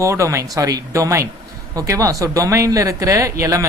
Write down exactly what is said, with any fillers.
Codomain sorry domain ஓகேவா. So டொமைனில் இருக்கிற எலமெண்ட்